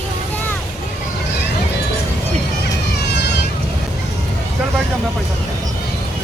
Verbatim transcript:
चल भाई, पैसा